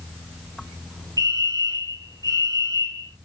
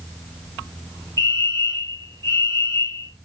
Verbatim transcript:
(no speech)